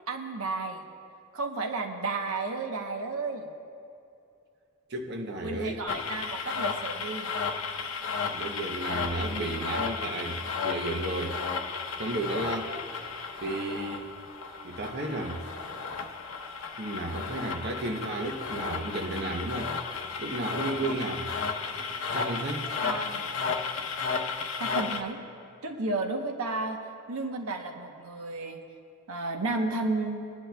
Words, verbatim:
Anh Đài, không phải là Đài ơi Đài ơi. Chúc anh Đài Mình hãy gọi ta một cách lịch sự đi. Bởi vì nó bị não tại lợi dụng rồi, không được đâu. Thì người ta thấy nào nào có thấy nào trái tim ta lúc nào cũng dành để làm đúng không? Lúc nào cũng luôn nào ta không thấy. Ta không thấy. Trước giờ đối với ta, Lương Văn Tài là một người à, nam thanh